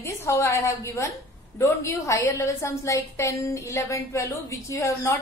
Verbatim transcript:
This how I have given. Don't give higher level sums like ten, eleven, twelve which you have not